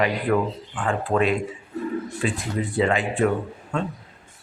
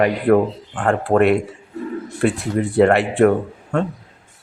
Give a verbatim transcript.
রাজ্য আর পরে পৃথিবীর যে রাজ্য হ্যাঁ